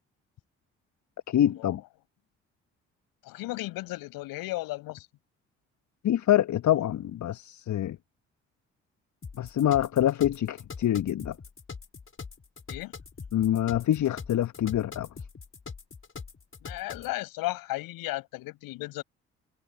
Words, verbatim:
اكيد طبعا. تقييمك للبيتزا الايطالي هي ولا المصري؟ في فرق طبعا، بس بس ما اختلفتش كتير جدا. ايه؟ ما فيش اختلاف كبير قوي. ما لا الصراحه حقيقي عن تجربتي للبيتزا